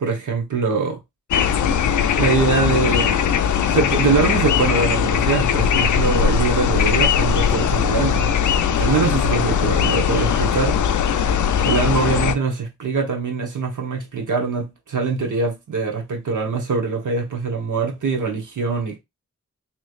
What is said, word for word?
Por ejemplo, la idea de... se- de la orden se puede ver en la universidad, por ejemplo, el libro de vida tampoco es general. Al menos es lo que lo trato de explicar. El alma obviamente nos explica también, es una forma de explicar, una, salen teorías de respecto al alma sobre lo que hay después de la muerte y religión y